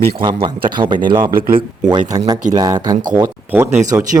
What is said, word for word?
มีความหวังจะเข้าไปในรอบลึกๆอวยทั้งนักกีฬาทั้งโค้ชโพสต์ในโซเชียล